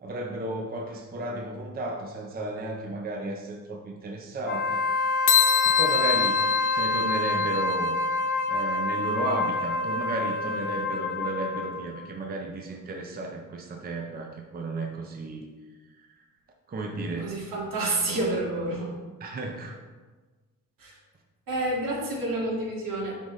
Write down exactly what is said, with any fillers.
avrebbero qualche sporadico contatto senza neanche magari essere troppo interessati e poi magari se ne tornerebbero eh, nel loro habitat o magari tornerebbero e volerebbero via perché magari disinteressati a questa terra che poi non è così, come dire, Così fantastica per loro. ecco. Eh, grazie per la condivisione.